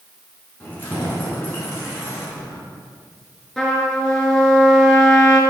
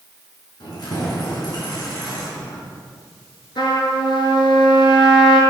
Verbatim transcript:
(no speech)